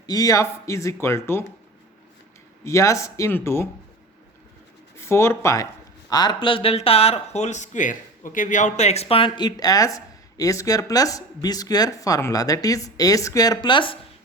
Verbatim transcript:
E f is equal to S into four pi r plus delta r whole square. Okay, we have to expand it as a square plus b square formula, that is a square plus